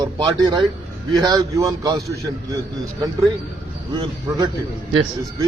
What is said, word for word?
Our party right, we have given constitution to this, to this country, we will protect it. Yes. This